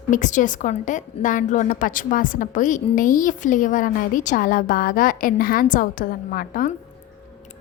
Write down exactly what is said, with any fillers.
Mix చేసుకుంటే దాంట్లో ఉన్న పచ్చివాసన పోయి నెయ్యి ఫ్లేవర్ అనేది చాలా బాగా ఎన్హాన్స్ అవుతుంది అన్నమాట.